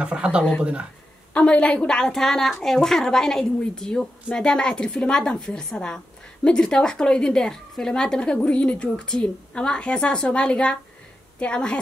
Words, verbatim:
farxadda loo badinaa ama ilaahay ku dhacdataana waxaan rabaa inaan idin weydiiyo maadaama aad filmaadan fiirsadaa ma jirtaa wax kale oo idin dheer filmaada marka gurigiina joogtiin ama heesaha Soomaaliga ama